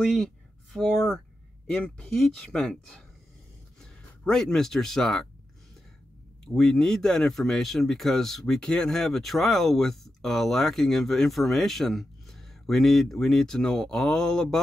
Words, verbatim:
for impeachment. Right, Mister Sock. We need that information because we can't have a trial with uh, lacking information. We need we need to know all about